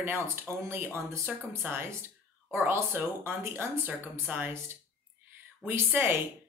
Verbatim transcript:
pronounced only on the circumcised or also on the uncircumcised. We say,